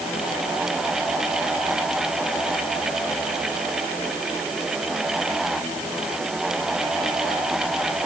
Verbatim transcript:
(no speech)